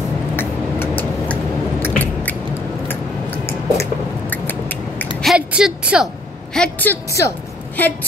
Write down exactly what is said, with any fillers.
Head to toe, head to toe, head